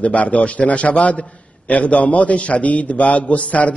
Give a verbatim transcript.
برداشته نشود اقدامات شدید و گسترده